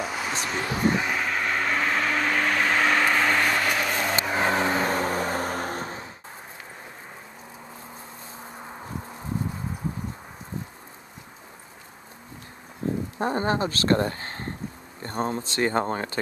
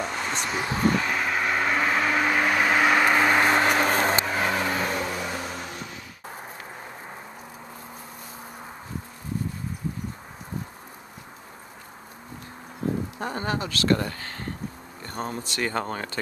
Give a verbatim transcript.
This will be it. Uh, now I've just gotta get home. Let's see how long it takes.